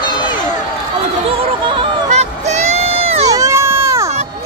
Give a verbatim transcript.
아, 저쪽으로 가.